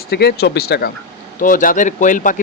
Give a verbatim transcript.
থেকে চব্বিশ টাকা। তো যাদের কোয়েল পাখি